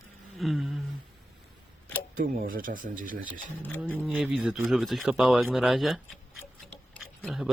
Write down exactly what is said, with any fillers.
Mm. Tu może czasem gdzieś lecieć. No, nie widzę tu, żeby coś kapało jak na razie. No, chyba